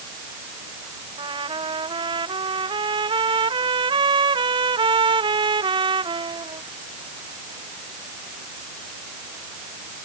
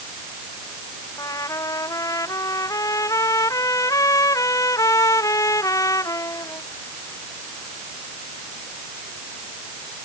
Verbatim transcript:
(no speech)